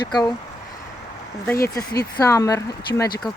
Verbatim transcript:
Magical, здається, Sweet Summer чи Magical